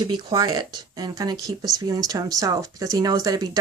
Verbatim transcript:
to be quiet and kind of keep his feelings to himself, because he knows that if he